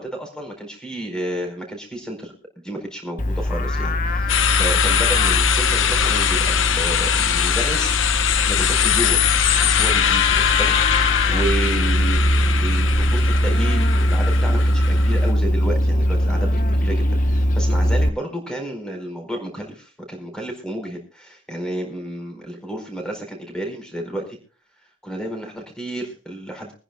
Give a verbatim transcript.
ده أصلًا ما كانش في آآ ما كانش في center دي ما كانتش موجودة خالص يعني، فكان بدل من الcenter مثلًا بيبقى المدرس ما بيبقاش جوّه، هو اللي بييجي واخد بالك، و وكنت تلاقيه العدد بتاعنا ما كانش بيبقى كبير أوي زي دلوقتي، يعني دلوقتي الأعداد بتبقى كبيرة جدًا، بس مع ذلك برضه كان الموضوع مُكلِّف، كان مُكلِّف ومُجهِد، يعني امم الحضور في المدرسة كان إجباري مش زي دلوقتي، كنا دايمًا نحضر كتير لحد